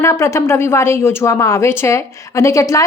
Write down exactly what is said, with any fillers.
પ્રથમ રવિવારે યોજવામાં આવે છે અને કેટલાય